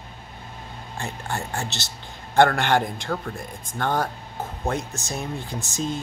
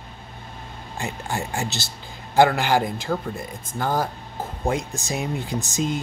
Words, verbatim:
I, I, I just, I don't know how to interpret it. It's not quite the same. You can see